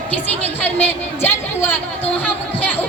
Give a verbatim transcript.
किसी के घर में जन्म हुआ तो वहाँ मुखिया